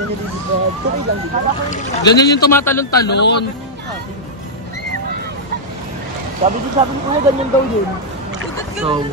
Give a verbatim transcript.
Ganyan yung tumatalon-talon. Sabi din sabi ni Kuya, ganyan daw yun. So